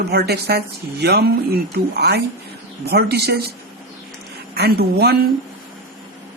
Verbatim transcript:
vertex has m into I vertices and one